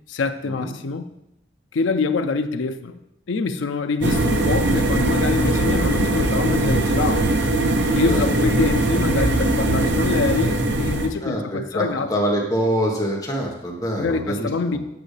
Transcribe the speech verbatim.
sette massimo, che era lì a guardare il telefono. E io mi sono rivisto un po' come quando magari mi dice mia mamma ascoltavamo e leggevamo. Io usavo quei tempi magari per parlare con lei, e invece Eh, penso a che questa ragazza raccontava le cose, certo, è vero, magari questa bambi bellissimo.